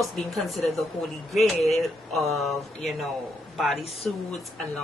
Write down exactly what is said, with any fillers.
being considered the holy grail of, you know, bodysuits and long